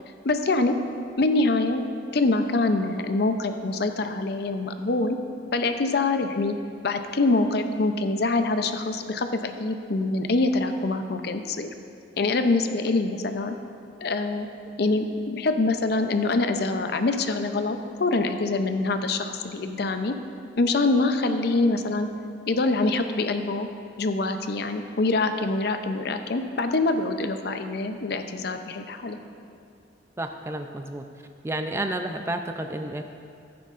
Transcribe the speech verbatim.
بس يعني بالنهاية كل ما كان الموقف مسيطر عليه ومقبول، فالاعتذار يعني بعد كل موقف ممكن يزعل هذا الشخص بخفف أكيد من أي تراكمات ممكن تصير. يعني أنا بالنسبة إلي مثلا آه يعني بحب مثلا إنه أنا إذا عملت شغلة غلط فورا أعتذر من هذا الشخص اللي قدامي، مشان ما أخليه مثلا يضل عم يحط بقلبه جواتي يعني، ويراكم ويراكم ويراكم، بعدين ما بيعود له فائدة الاعتذار بهي الحالة. صح كلامك مزبوط. يعني أنا بح- بعتقد إنه